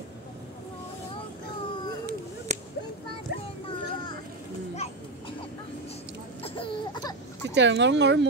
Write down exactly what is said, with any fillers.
Trời ngồi ngồi